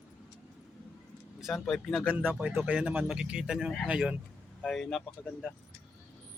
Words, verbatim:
Saan po ay pinaganda po ito, kaya naman makikita nyo ngayon ay napakaganda.